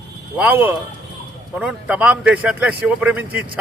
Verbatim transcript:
व्हावं म्हणून तमाम देशातल्या शिवप्रेमींची इच्छा